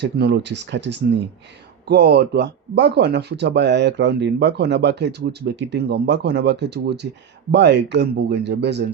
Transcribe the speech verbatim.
technology isikhathi esiningi. Kodwa bakhona futhi abaya egroundini, bakhona abakhetha ukuthi bekite ingoma, bakhona abakhetha ukuthi bayiqembuke nje bezenze